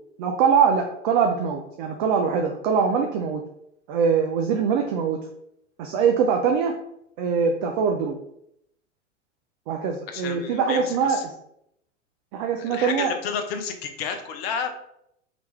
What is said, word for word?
لو قلعة لا، قلعة بتموت، يعني القلعة الوحيدة قلعة وملك يموته، آه وزير الملك يموته، بس أي قطعة تانية آه بتعتبر دروب، وهكذا. آه في بقى حاجة اسمها في حاجة اسمها تانية، الحاجة اللي بتقدر تمسك الجهات كلها